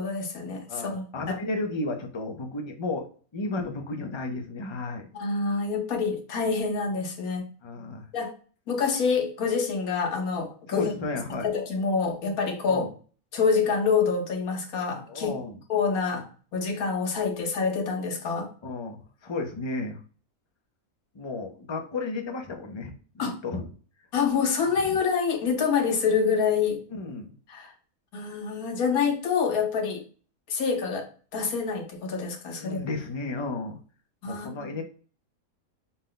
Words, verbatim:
そうでしたね。そああのエネルギーはちょっと僕に、もう今の僕にはないですね。はい。ああ、やっぱり大変なんですね。あいや、昔ご自身があの、ご現場そうですね。はい。にされた時も、やっぱりうん。こう、長時間労働と言いますか、結うん。構なお時間を割いてされてたんですか？うん。そうですね。もう学校で寝てましたもんね。ずっあ、と。あ、もうそれぐらい寝泊まりするぐらい、うん。ああ、じゃないと、やっぱり成果が出せないってことですか、それは。ですね。うん。もうそのエネ